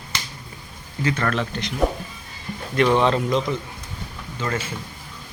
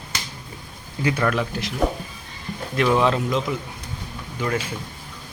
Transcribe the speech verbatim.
ఇది third lactation. ఇది వారం లోపల దూడేస్తుంది.